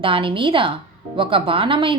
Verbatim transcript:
దానిమీద ఒక బాణమైన